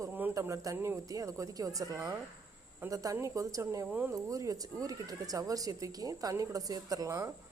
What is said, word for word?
ஒரு மூணு டம்ளர் தண்ணி ஊற்றி அதை கொதிக்க வச்சிடலாம். அந்த தண்ணி கொதிச்சோடனேவும் இந்த ஊறி வச்சு ஊறிக்கிட்டு இருக்க சவ்வரிசியை தூக்கி தண்ணி கூட சேர்த்துடலாம்.